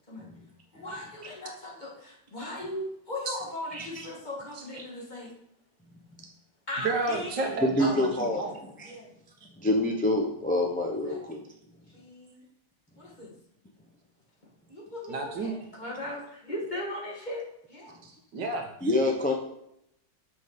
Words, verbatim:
Why you let that talk up? Why you? Who you on phone that you feel so confident to say? Girl, check that. Jamaica call. Jamaica, uh, mic real quick. What is this? You put me Not you. Clubhouse? You still on this shit? Yeah. Yeah. Yeah, cause